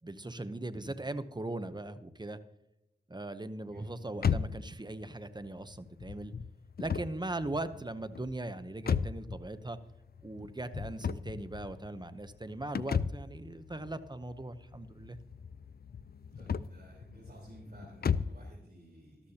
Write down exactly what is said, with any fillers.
بالسوشيال ميديا بالذات أيام الكورونا بقى وكده، آآ لإن ببساطة وقتها ما كانش في أي حاجة تانية أصلًا تتعمل، لكن مع الوقت لمّا الدنيا يعني رجعت تاني لطبيعتها، ورجعت أنزل تاني بقى وأتعامل مع الناس تاني، مع الوقت يعني تغلبت على الموضوع الحمد لله. طيب ده إنجاز عظيم فعلًا إن الواحد ي